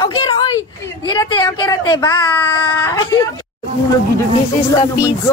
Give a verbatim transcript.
Oke okay, Roy. Ya deh, oke deh, bye. This is the pizza.